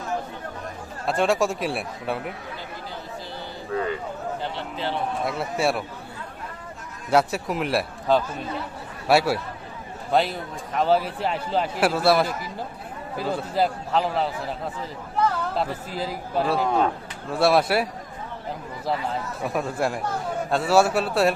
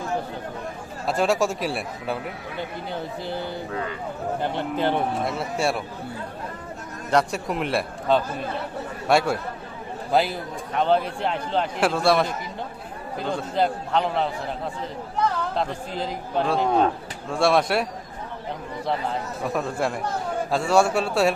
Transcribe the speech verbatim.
আচ্ছা, ওটা কত কিনলেন মোটামুটি? এক লাখ তেরো যাচ্ছে কুমিল্লায়। হ্যাঁ কুমিল্লা। ভাই কই? ভাই খাওয়া গেছে, আসলো আসি রোজা মাস কিনলো, ভালো লাগছে না রোজা মাসে, এখন রোজা নাই। রোজা নাই। আচ্ছা, তোমাদের করলে তো